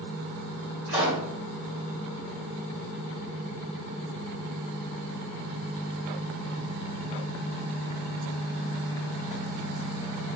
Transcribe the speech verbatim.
(no speech)